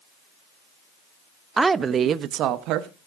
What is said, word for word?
I believe it's all perfect.